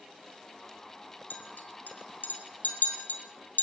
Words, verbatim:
(no speech)